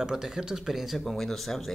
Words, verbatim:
Para proteger tu experiencia con Windows Update,